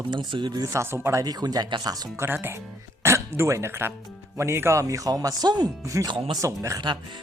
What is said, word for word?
หนังสือหรือสะสมอะไรที่คุณอยากจะสะสมก็แล้วแต่ ด้วยนะครับวันนี้ก็มีของมาส่งมีของมาส่งนะครับ